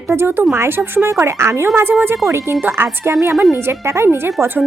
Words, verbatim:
যেহেতু মাই সবসময় করে, আমিও মাঝে মাঝে করি, কিন্তু আজকে আমি আমার নিজের টাকায় নিজের পছন্দ